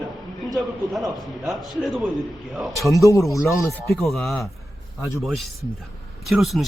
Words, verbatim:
흠잡을 곳 하나 없습니다. 실내도 보여드릴게요. 전동으로 올라오는 스피커가 아주 멋있습니다. 키로수는